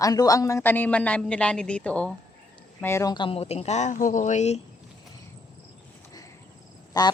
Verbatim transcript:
Ang luang ng taniman namin nila ni dito, oh. Mayroong kamuting kahoy.